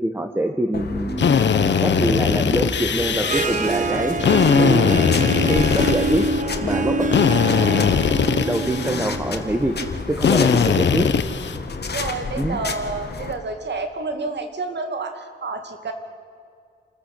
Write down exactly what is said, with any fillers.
thì họ sẽ tìm cách là làm lớn chuyện lên, và cuối cùng là cái cái cách giải quyết mà nó bắt đầu tiên trong đầu họ là nghỉ việc, chứ không phải là sự giải quyết. Bây giờ, bây giờ giới trẻ không được như ngày trước nữa cậu ạ. Họ chỉ cần